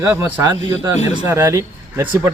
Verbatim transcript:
నిరసన ర్యాలీ నర్సీపట్నం